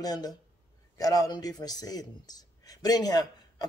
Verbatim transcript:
blender. Got all them different settings. But anyhow, I'm